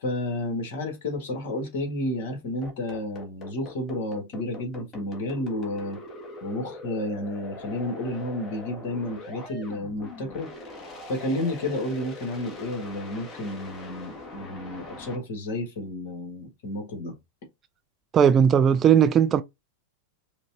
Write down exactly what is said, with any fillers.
فمش عارف كده بصراحة قُلت آجي عارف إن أنت ذو خبرة كبيرة جدًا في المجال و ومُخ يعني خلّينا نقول إن هو بيجيب دايمًا الحاجات ال المبتكرة، فكلّمني كده قُل لي ممكن أعمل إيه والّا ممكن يعني أتصرّف إزاي في ال في الموقف ده؟ طيب أنت قُلت لي إنّك أنت